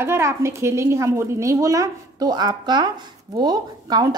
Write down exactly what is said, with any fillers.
अगर आपने खेलेंगे हम होली नहीं बोला तो आपका वो काउंट